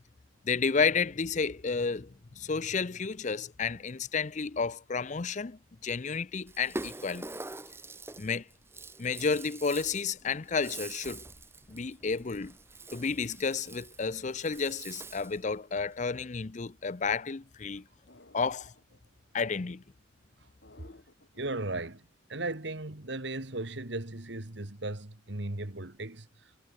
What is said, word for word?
They divided the say, uh, social futures and instantly of promotion, genuinity, and equality. Ma- Measure the policies and culture should be able to be discussed with a social justice uh, without uh, turning into a battlefield of identity. You're right. And I think the way social justice is discussed in Indian politics